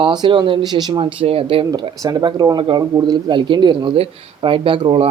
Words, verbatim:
ക്ലാസ്സിൽ വന്നതിന് ശേഷം മനസ്സിലായി അദ്ദേഹം സെൻറ്റർ ബാക്ക് റോളിനേക്കാളും കൂടുതൽ കളിക്കേണ്ടി വരുന്നത് റൈറ്റ് ബാക്ക് റോളാണ്.